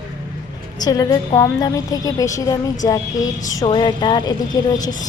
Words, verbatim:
ছেলেদের কম দামি থেকে বেশি দামি জ্যাকেট, সোয়েটার, এদিকে রয়েছে